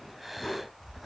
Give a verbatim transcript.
(no speech)